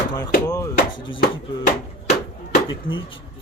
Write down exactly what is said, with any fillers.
dans R trois, euh, c'est deux équipes euh, techniques,